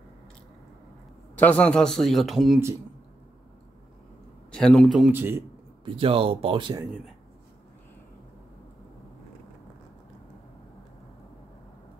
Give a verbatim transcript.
加上它是一个通景，乾隆中期比较保险一点。